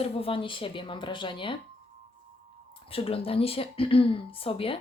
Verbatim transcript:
obserwowanie siebie, mam wrażenie. Przyglądanie się sobie